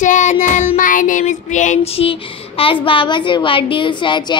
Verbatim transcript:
channel. My name is Priyanshi. As Baba said, what do you search?